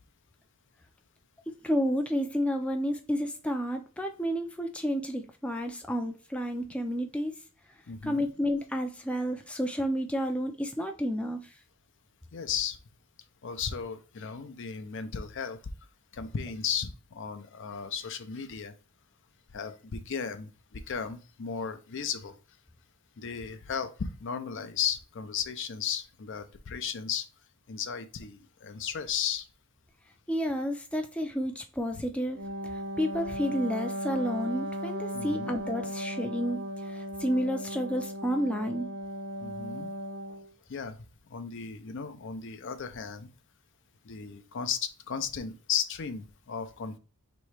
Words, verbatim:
True, raising awareness is a start, but meaningful change requires offline communities Mhm. commitment as well. Social media alone is not enough. Yes. Also, you know, the mental health campaigns on uh, social media have began become more visible. They help normalize conversations about depressions, anxiety, and stress. Yes, that's a huge positive. People feel less alone when they see others sharing similar struggles online. Mhm. Yeah. On the you know on the other hand, the const- constant stream of content